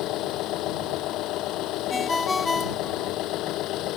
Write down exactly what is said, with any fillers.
(no speech)